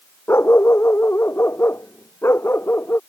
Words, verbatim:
(no speech)